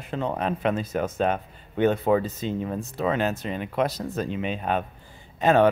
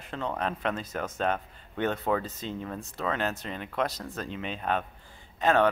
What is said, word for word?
professional and friendly sales staff. We look forward to seeing you in store and answering any questions that you may have. And I would